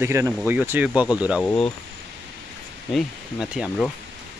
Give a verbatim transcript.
देखिरहनु भएको यो चाहिँ बगलधुरा हो है, माथि हाम्रो